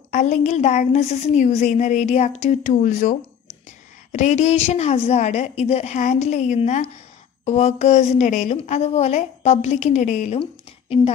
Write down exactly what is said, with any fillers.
അല്ലെങ്കിൽ ഡയഗ്നോസിസിന് യൂസ് ചെയ്യുന്ന radio active ടൂൾസോ, radiation Hazard ഇത് ഹാൻഡിൽ ചെയ്യുന്ന വർക്കേഴ്സിൻ്റെ ഇടയിലും അതുപോലെ പബ്ലിക്കിൻ്റെ ഇടയിലും ഉണ്ടാകും.